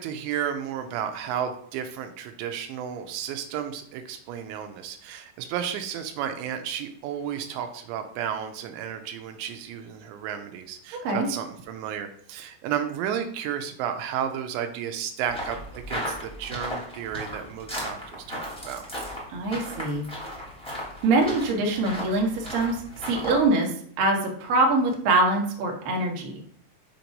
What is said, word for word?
To hear more about how different traditional systems explain illness, especially since my aunt, she always talks about balance and energy when she's using her remedies. Okay. That's something familiar. And I'm really curious about how those ideas stack up against the germ theory that most doctors talk about. I see. Many traditional healing systems see illness as a problem with balance or energy.